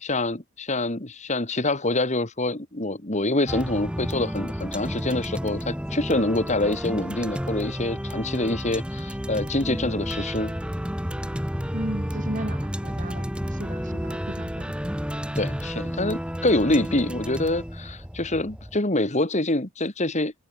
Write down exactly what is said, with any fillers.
像像像其他国家，就是说我我一位总统会做的很很长时间的时候，他确实能够带来一些稳定的或者一些长期的一些呃经济政策的实施。嗯，就是那两个国家的是的，对，是，但是各有利弊。我觉得就是就是美国最近这这些